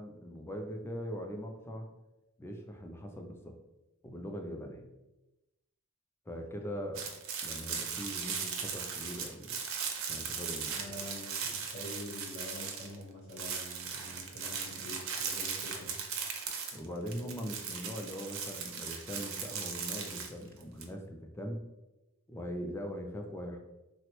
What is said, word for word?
الموبايل بتاعي وعليه مقطع بيشرح اللي حصل بالظبط وباللغة اليابانية، فكده يعني هيبقى فيه نسبة خطأ كبيرة أوي في انتقال الموبايل. أي لو أنا بسمهم مثلا وبعدين هما مش من النوع اللي هو مثلا ما بيهتمش، لا هو من النوع اللي بيهتم، هما الناس اللي بتهتم وهيلاقوا هيخافوا وهيحكوا.